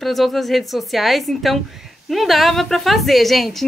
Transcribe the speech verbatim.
para as outras redes sociais, então não dava para fazer, gente.